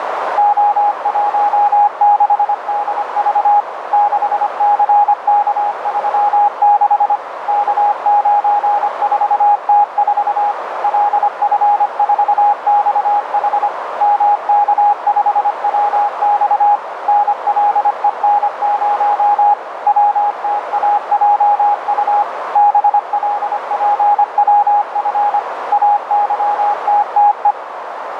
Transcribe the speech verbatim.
(no speech)